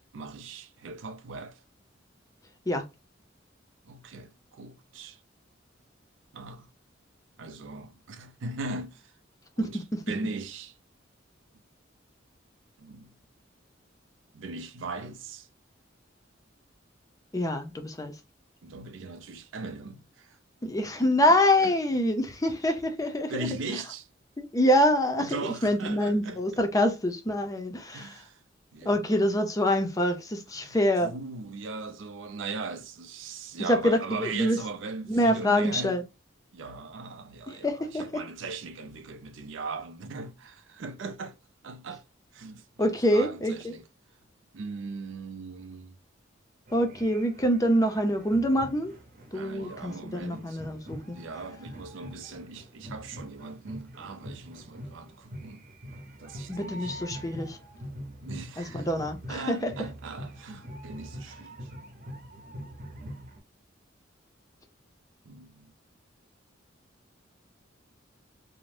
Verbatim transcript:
Mache ich Hip-Hop, Rap? Ja. Okay, gut. Ah, also, gut. Bin ich, bin ich weiß? Ja, du bist weiß. Und dann bin ich ja natürlich Eminem. Ja, nein! Bin ich nicht? Ja, Doch. Ich meinte nein, so sarkastisch, nein. Ja. Okay, das war zu einfach, es ist nicht fair. Uh, ja, so, naja, es ist... Ja, ich habe gedacht, aber, aber du jetzt, aber wenn mehr Fragen mehr, stellen. Ja, ja, ja, ich habe meine Technik entwickelt mit den Jahren. Okay, okay. Mm. Okay, wir können dann noch eine Runde machen. Du ja, kannst Moment. dir dann noch eine dann suchen. Ja, ich muss nur ein bisschen, ich, ich habe schon jemanden, aber ich muss mal gerade gucken, dass ich... Bitte nicht so schwierig. Als Madonna. Okay, nicht so schwierig.